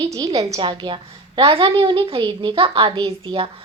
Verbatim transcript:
जी ललचा गया। राजा ने उन्हें खरीदने का आदेश दिया